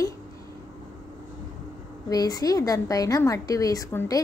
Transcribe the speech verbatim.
వేసి దానిపైన మట్టి వేసుకుంటే